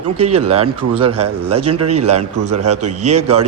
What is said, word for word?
क्योंकि ये land cruiser है, लेजेंडरी लैंड क्रूज़र है, तो ये गाड़ी